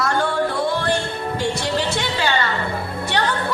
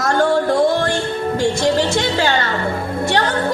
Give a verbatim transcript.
ভালো দই বেছে বেছে বেড়াবো, যেমন